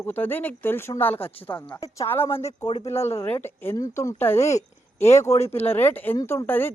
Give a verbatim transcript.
దొరుకుతుంది, నీకు తెలిసి ఉండాలి ఖచ్చితంగా. చాలా మంది కోడి పిల్లల రేట్ ఎంత ఉంటుంది, ఏ కోడి పిల్ల రేట్ ఎంత ఉంటుంది